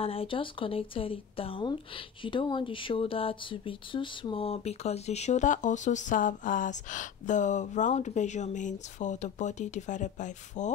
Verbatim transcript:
and I just connected it down. You don't want the shoulder to be too small because the shoulder also serves as the round measurement for the body divided by four.